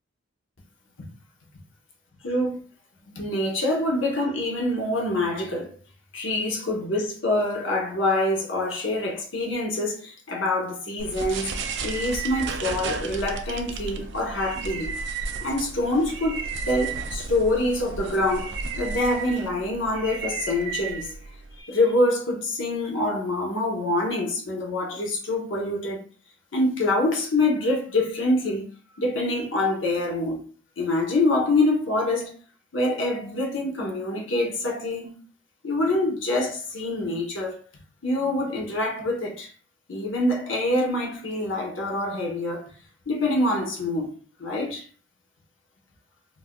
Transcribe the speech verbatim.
True. Nature would become even more magical. Trees could whisper, advise, or share experiences about the seasons. Leaves might fall reluctantly or happily. And stones could tell stories of the ground that they have been lying on there for centuries. Rivers could sing or murmur warnings when the water is too polluted, and clouds might drift differently depending on their mood. Imagine walking in a forest where everything communicates subtly. You wouldn't just see nature, you would interact with it. Even the air might feel lighter or heavier depending on its mood, right?